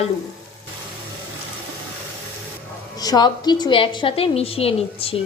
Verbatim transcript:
আলু সব কিছু একসাথে মিশিয়ে নিচ্ছি।